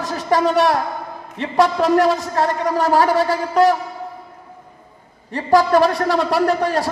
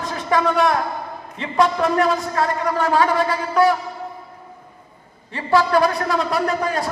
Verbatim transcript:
ಶಿಷ್ಟಾನದ ಇಪ್ಪತ್ತೊಂದನೇ ವರ್ಷ ಕಾರ್ಯಕ್ರಮ ಮಾಡಬೇಕಾಗಿತ್ತು. ಇಪ್ಪತ್ತು ವರ್ಷ ನಮ್ಮ ತಂದೆ ತಾಯಿ